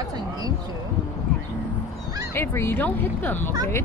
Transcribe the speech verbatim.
That's an angel. Avery, you don't hit them, okay?